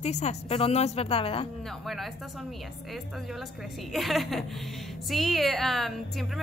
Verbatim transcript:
Quizás, pero no es verdad, ¿verdad? No, bueno, estas son mías, estas yo las crecí. Sí, um, siempre me